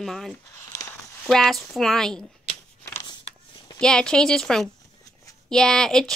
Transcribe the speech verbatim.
on. Grass flying. Yeah, it changes from... Yeah, it